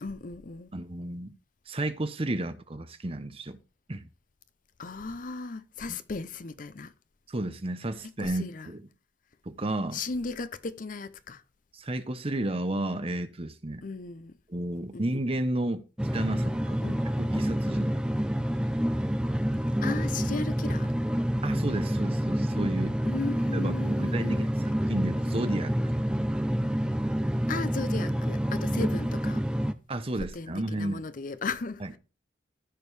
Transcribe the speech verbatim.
うんうんうん。あの、サイコスリラーとかが好きなんですよ。ああ、サスペンスみたいな。そうですね、ササイスペコスリラー。ンスとか、心理学的なやつか。サイコスリラーは、えーとですね、うん。こう人間の汚さとかをいさつじゃない。ああ、シリアルキラー。あ、そうです、そうです、そうです、そういう、う例えばこう具体的ん。な作品で言うと、ゾディアックとか、ああ、ゾディアック。あとセブンとか。あ、そうですね、古典あの辺、的なもので言えば。はい。